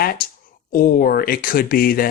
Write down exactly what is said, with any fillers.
that, or it could be that